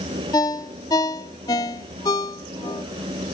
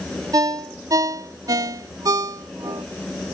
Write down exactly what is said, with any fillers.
(no speech)